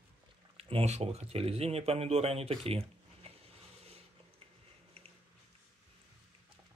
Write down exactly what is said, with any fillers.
Ну, что вы хотели? Зимние помидоры, они такие.